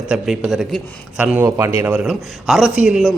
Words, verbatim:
பிடிப்பதற்கு சண்முக பாண்டியன் அவர்களும் அரசியலிலும்